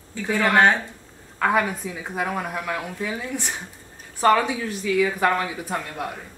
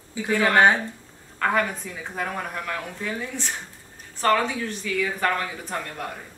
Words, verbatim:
Because you you're mad? I haven't seen it because I don't want to hurt my own feelings. So I don't think you should see it either because I don't want you to tell me about it.